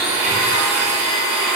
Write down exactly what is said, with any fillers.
(no speech)